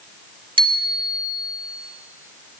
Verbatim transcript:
(no speech)